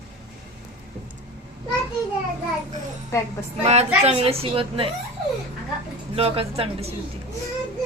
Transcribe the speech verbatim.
Pack बस माझं चांगलं शिवत नाही, लोकांचं चांगलं शिवते.